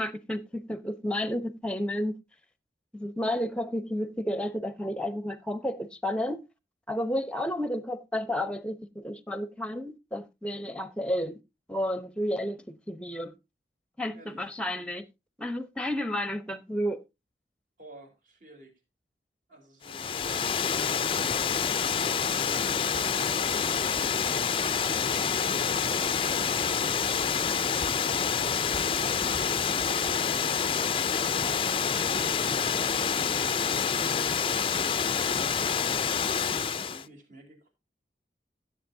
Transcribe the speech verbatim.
ich finde, TikTok ist mein Entertainment. Das ist meine kognitive Zigarette, da kann ich einfach mal komplett entspannen. Aber wo ich auch noch mit dem Kopf bei der Arbeit richtig gut entspannen kann, das wäre R T L und Reality-T V. Kennst du wahrscheinlich. Was ist deine Meinung dazu? Oh, schwierig. Also so.